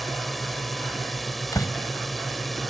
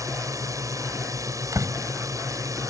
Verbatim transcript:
(no speech)